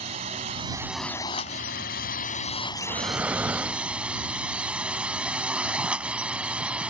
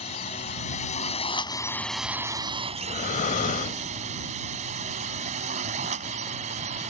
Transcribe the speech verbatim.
(no speech)